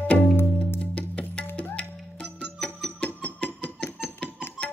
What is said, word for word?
(no speech)